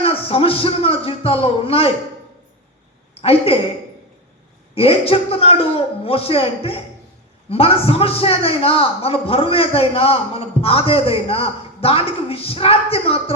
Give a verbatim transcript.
సమస్యలు మన జీవితాల్లో ఉన్నాయి. అయితే ఏం చెప్తున్నాడు మోషే అంటే, మన సమస్య ఏదైనా, మన బరువు ఏదైనా, మన బాధ ఏదైనా, దానికి విశ్రాంతి మాత్రం